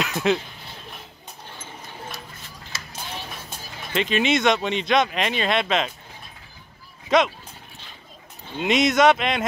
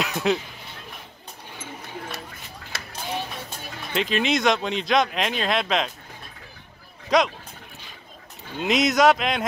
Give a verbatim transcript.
Pick your knees up when you jump and your head back. Go! Knees up and head.